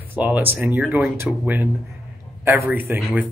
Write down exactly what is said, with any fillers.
flawless, and you're going to win everything with